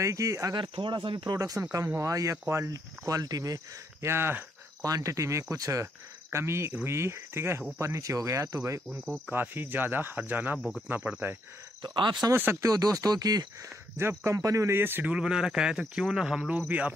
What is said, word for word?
कि अगर थोड़ा सा भी प्रोडक्शन कम हुआ या क्वालिटी में या क्वांटिटी में कुछ कमी हुई, ठीक है, ऊपर नीचे हो गया, तो भाई उनको काफ़ी ज़्यादा हर्जाना भुगतना पड़ता है। तो आप समझ सकते हो दोस्तों कि जब कंपनियों ने ये शेड्यूल बना रखा है तो क्यों ना हम लोग भी